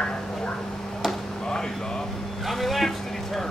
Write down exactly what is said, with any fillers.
Body's off. How many laps did he turn?